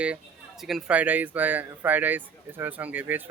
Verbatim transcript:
chicken fried rice বা fried rice এছাড়ার সঙ্গে veg